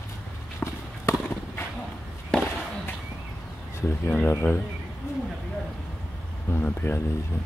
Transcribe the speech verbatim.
Se le queda la red. Una pegada, dice.